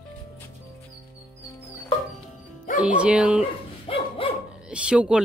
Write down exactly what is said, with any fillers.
已经修过